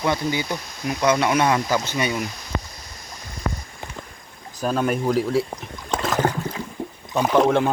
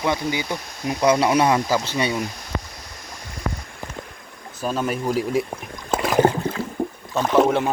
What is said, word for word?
natin dito nung kauna-unahan, tapos ngayon sana may huli uli pampaulam.